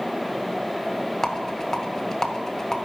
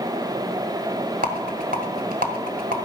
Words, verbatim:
(no speech)